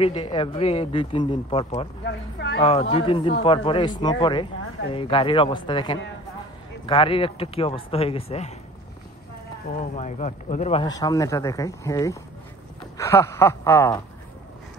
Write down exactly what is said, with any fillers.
every দুই তিন দিন পর পর দুই তিন দিন পর পরে স্নো পরে এই গাড়ির অবস্থা দেখেন গাড়ির একটা কি অবস্থা হয়ে গেছে ও মাই গড ওদের বাসার সামনেটা দেখাই এই